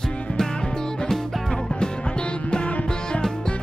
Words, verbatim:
(no speech)